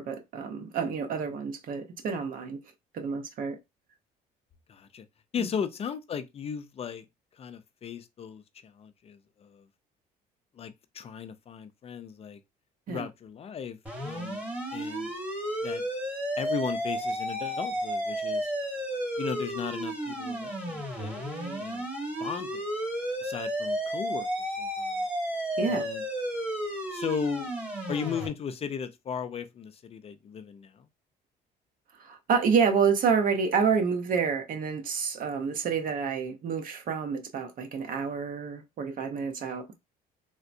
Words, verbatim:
but um, um, you know, other ones, but it's been online for the most part. Gotcha. Yeah, so it sounds like you've, like, kind of faced those challenges of, like, trying to find friends, like, Yeah. throughout your life, um, and that everyone faces in adulthood, which is, you know, there's not enough people around to, you know, bond with, aside from coworkers sometimes. Yeah. Um, so are you moving to a city that's far away from the city that you live in now? Uh, yeah, well, it's already I've already moved there, and then it's, um, the city that I moved from, it's about, like, an hour, forty-five minutes out.